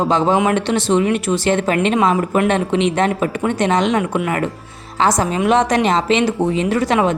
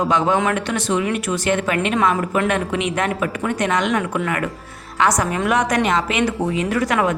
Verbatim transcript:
బగబగ మండుతున్న సూర్యుని చూసి అది పండిన మామిడి పండు అనుకుని దాన్ని పట్టుకుని తినాలని అనుకున్నాడు. ఆ సమయంలో అతన్ని ఆపేందుకు ఇంద్రుడు తన